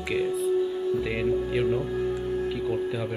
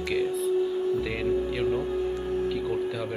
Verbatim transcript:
case, then you know কি করতে হবে